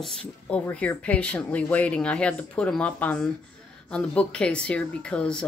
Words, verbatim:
over here patiently waiting. I had to put them up on on the bookcase here because